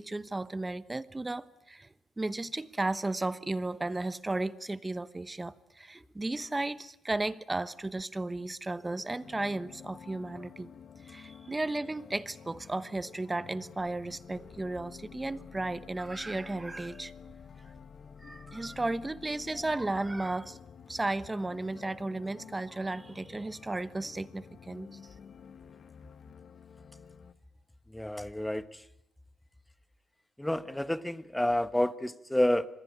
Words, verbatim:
in South America to the majestic castles of Europe and the historic cities of Asia. These sites connect us to the stories, struggles, and triumphs of humanity. They are living textbooks of history that inspire respect, curiosity, and pride in our shared heritage. Historical places are landmarks, sites, or monuments that hold immense cultural, architecture, and historical significance. Yeah, you're right. You know, another thing uh, about this. Uh,